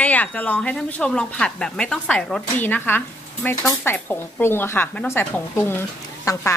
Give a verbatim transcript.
อยากจะลองให้ท่านผู้ชมลองผัดแบบไม่ต้องใส่รสดีนะคะไม่ต้องใส่ผงปรุงอะค่ะไม่ต้องใส่ผงปรุงต่างๆ